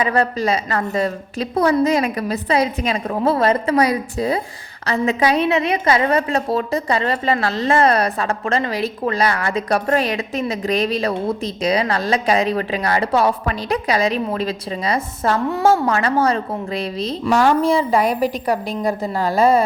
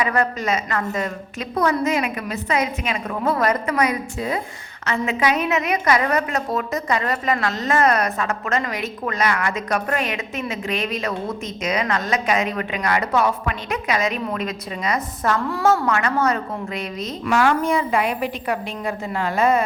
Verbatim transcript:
கருவேப்பிலை. நான் அந்த கிளிப்பு வந்து எனக்கு மிஸ் ஆயிடுச்சுங்க. எனக்கு ரொம்ப வருத்தமாயிடுச்சு. அந்த கை நிறைய கருவேப்பிலை போட்டு கருவேப்பிலை நல்லா சடப்புடன்னு வெடிக்கும்ல, அதுக்கப்புறம் எடுத்து இந்த கிரேவியில் ஊற்றிட்டு நல்லா கிளறி விட்டுருங்க. அடுப்பு ஆஃப் பண்ணிவிட்டு கிளறி மூடி வச்சுருங்க. செம்ம மணமாக இருக்கும் கிரேவி. மாமியார் டயபெட்டிக் அப்படிங்கிறதுனால